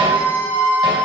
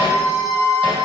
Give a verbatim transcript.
(no speech)